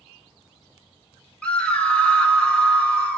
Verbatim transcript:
(no speech)